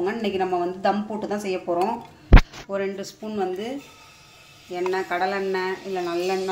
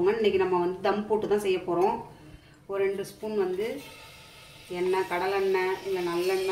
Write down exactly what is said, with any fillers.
இன்னைக்கு நம்ம வந்து தம் போட்டு தான் செய்ய போகிறோம். ஒரு ரெண்டு ஸ்பூன் வந்து எண்ணெய், கடலெண்ணெய் இல்லை நல்லெண்ணெய்